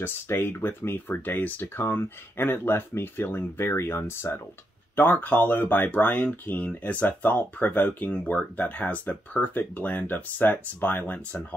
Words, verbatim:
just stayed with me for days to come, and it left me feeling very unsettled. Dark Hollow by Brian Keene is a thought-provoking work that has the perfect blend of sex, violence, and horror.